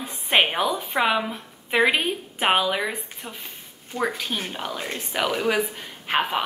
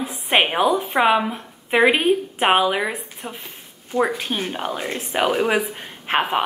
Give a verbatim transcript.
sale from thirty dollars to fourteen dollars, so it was half off.